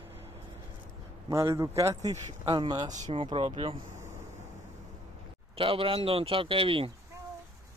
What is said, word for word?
Maleducati al massimo proprio. Ciao Brandon, ciao Kevin.